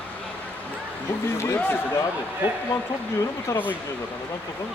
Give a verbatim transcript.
Bu bilgi abi. Top, ben top diyorum bu tarafa gidiyor zaten. Ben topa